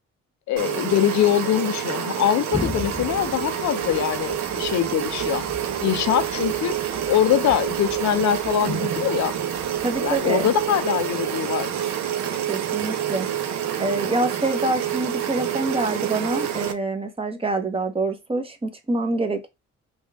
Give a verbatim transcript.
Eee, geleceği olduğunu düşünüyorum. Avrupa'da da mesela daha fazla yani şey gelişiyor. İnşaat çünkü orada da göçmenler falan gidiyor ya. Tabii Yani tabii. orada da hâlâ geleceği var. Kesinlikle. Eee, ya Sevda, şimdi bir telefon geldi bana. Eee, mesaj geldi daha doğrusu. Şimdi çıkmam gerek.